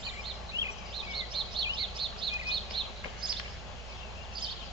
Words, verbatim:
(no speech)